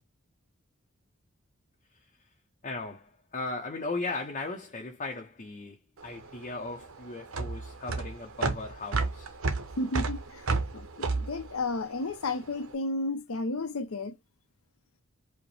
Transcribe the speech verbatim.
I know. Uh, I mean, oh yeah, I mean, I was terrified of the idea of U F Os hovering above our house. Okay. Did uh, any sci-fi thing scare you as a kid?